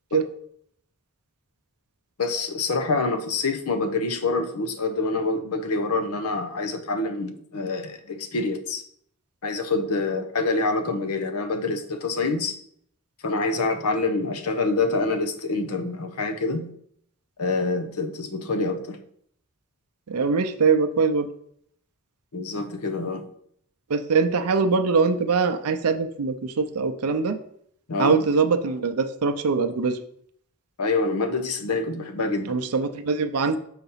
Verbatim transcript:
بس الصراحة أنا في الصيف ما بجريش ورا الفلوس قد ما أنا بجري ورا إن أنا عايز أتعلم اكسبيرينس. عايز أخد آه، حاجة ليها علاقة بمجالي، يعني أنا بدرس داتا ساينس، فأنا عايز أتعلم أشتغل داتا أناليست انترن أو حاجة كده، آه، ت- تظبطها لي أكتر. يعني ماشي، ده يبقى كويس برضه. بالظبط كده أه. بس انت حاول برضه لو انت بقى عايز تقدم في مايكروسوفت او الكلام ده، حاول أه تظبط الداتا ستراكشر والالجوريزم. أيوه، المادة دي صدقني كنت بحبها انا جدا. مش ظبط، لازم يبقى عندك